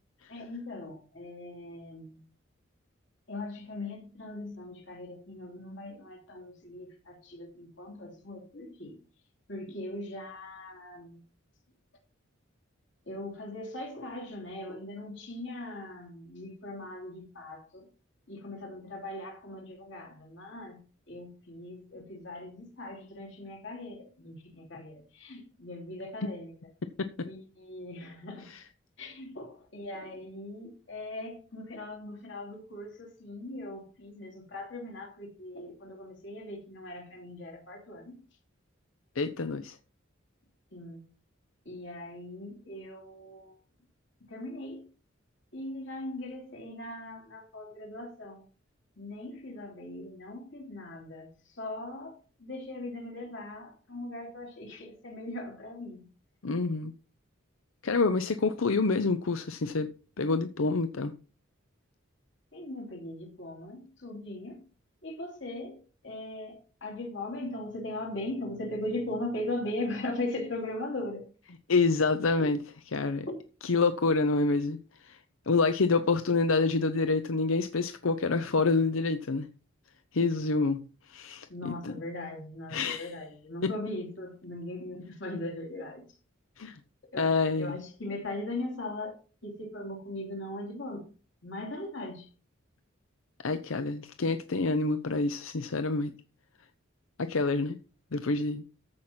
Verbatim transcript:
É, então, é, eu acho que a minha transição de carreira aqui não, não vai, não é tão significativa assim quanto a sua, por quê? Porque eu já, eu fazia só estágio, né? Eu ainda não tinha me formado de fato e começado a trabalhar como advogada, mas eu fiz, eu fiz vários estágios durante minha carreira, enfim, minha carreira, minha vida acadêmica. E, E aí, é, no final, no final do curso, assim, eu fiz mesmo pra terminar, porque quando eu comecei a ver que não era pra mim, já era quarto ano. Eita, nós. Sim. E aí eu terminei e já ingressei na, na pós-graduação. Nem fiz A B, não fiz nada, só deixei a vida me levar para um lugar que eu achei que ia ser melhor pra mim. Uhum. Caramba, mas você concluiu mesmo o curso, assim, você pegou diploma e tal. Sim, eu peguei diploma, tudinho. E você é, advoga, então você tem o A B, então você pegou diploma, fez o A B, agora vai ser programadora. Exatamente, cara. Que loucura, não é mesmo? O leque de oportunidade do direito, ninguém especificou que era fora do direito, né? Risos, irmão. Nossa, é Então, verdade, nossa, é verdade. Eu nunca ouvi isso, ninguém me disse, mas é verdade. Eu, eu ai, acho que metade da minha sala que se formou comigo não advoga. Mais da metade. ai, cara, quem é que tem ânimo pra isso, sinceramente? Aquelas, né? Depois de